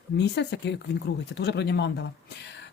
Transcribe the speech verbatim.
місяць, як він круглий, це теж природня мандала.